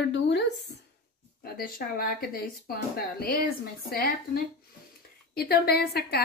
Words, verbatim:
Verduras, para deixar lá que daí espanta a lesma, inseto, né? E também essa